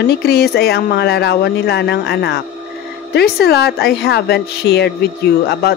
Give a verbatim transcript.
ni Chris ay ang mga larawan nila ng anak. There's a lot I haven't shared with you about